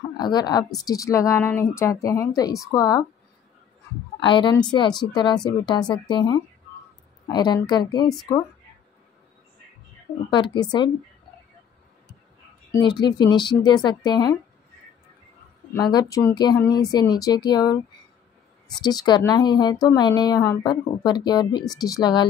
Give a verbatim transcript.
अगर आप स्टिच लगाना नहीं चाहते हैं तो इसको आप आयरन से अच्छी तरह से बिठा सकते हैं। आयरन करके इसको ऊपर की साइड नीटली फिनिशिंग दे सकते हैं। मगर चूँकि हमें इसे नीचे की ओर स्टिच करना ही है तो मैंने यहाँ पर ऊपर की ओर भी स्टिच लगा